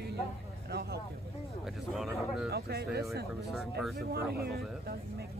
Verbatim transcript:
And I'll help you. I just wanted them to, okay, to stay listen, away from a certain person for a little bit.